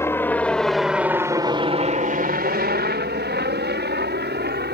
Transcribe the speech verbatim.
(no speech)